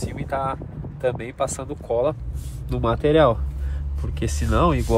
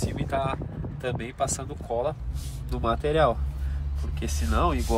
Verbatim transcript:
cima e tá também passando cola no material. Porque senão, igual